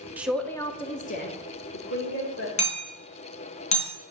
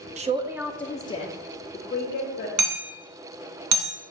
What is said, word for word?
Shortly after his death, the Queen gave birth